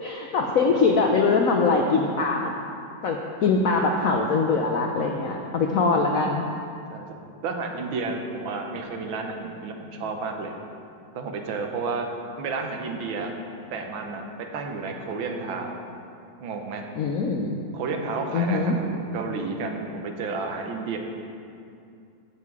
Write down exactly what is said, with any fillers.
แบบสิ้นคิดอะไม่รู้จะทำอะไรกินปลาแต่กินปลาแบบเผาจนเบื่อละอะไรเงี้ยเอาไปทอดแล้วกันใช่ใช่แล้วอาหารอินเดียผมมามีเคยมีร้านหนึ่งผมกินแล้วผมชอบมากเลยแล้วผมไปเจอเพราะว่ามันเป็นร้านอาหารอินเดียแต่มันอะไปตั้งอยู่ในโคเรียนทาวงงไหมอืมโคเรียนทาวเขาอือหือขายแต่อาหารเกาหลีกันผมไปเจออาหารอินเดีย